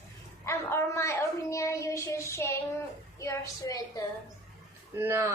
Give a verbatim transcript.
Um, or my opinion, you should change your sweater. No.